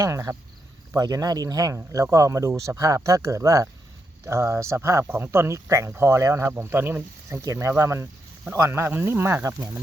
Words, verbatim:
แห้งนะครับปล่อยจนหน้าดินแห้งแล้วก็มาดูสภาพถ้าเกิดว่าสภาพของต้นนี้แกร่งพอแล้วนะครับผมตอนนี้มันสังเกตไหมครับว่ามันมันอ่อนมากมันนิ่มมากครับเนี่ย